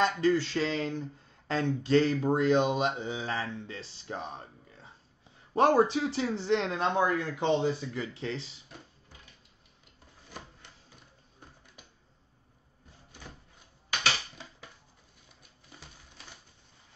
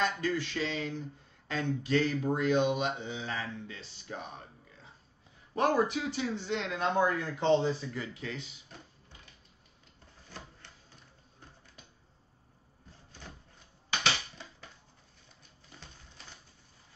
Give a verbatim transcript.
Matt Duchene, and Gabriel Landeskog. Well, we're two tins in, and I'm already going to call this a good case.